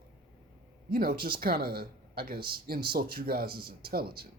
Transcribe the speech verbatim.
you know, just kind of, I guess, insult you guys as intelligent.